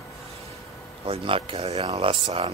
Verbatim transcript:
hogy ne kelljen leszállni.